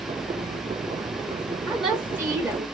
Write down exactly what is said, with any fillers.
I love Steve.